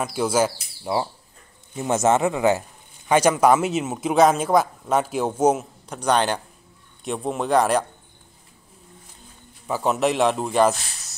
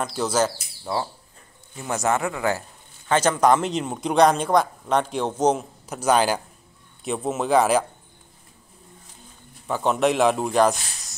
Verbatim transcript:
kiều dẹt đó, nhưng mà giá rất là rẻ, hai trăm tám mươi nghìn một kg nhé các bạn. Lan kiều vuông thân dài này, kiều vuông mới gà đấy ạ. Và còn đây là đùi gà